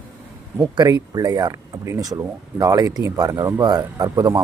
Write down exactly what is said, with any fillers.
மூக்கரை பிள்ளையார் அப்படின்னு சொல்லுவோம். இந்த ஆலயத்தையும் பாருங்கள், ரொம்ப அற்புதமாக